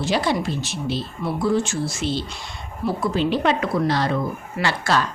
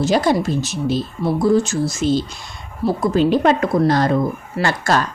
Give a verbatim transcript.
పూజ కనిపించింది. ముగ్గురు చూసి ముక్కుపిండి పట్టుకున్నారు. నక్క